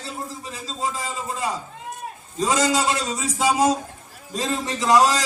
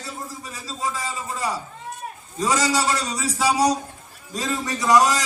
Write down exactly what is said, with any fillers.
ఎందుకు ఓటాయాలో కూడా వివరంగా కూడా వివరిస్తాము. మీరు మీకు రాబోయే